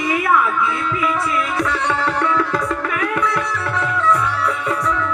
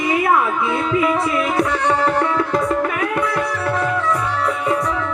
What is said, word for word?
आगे पीछे